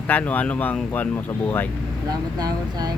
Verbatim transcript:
Tano, ano mang kuhan mo sa buhay? Salamat na ako sa